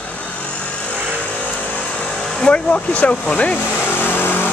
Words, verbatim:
Why walk you so funny?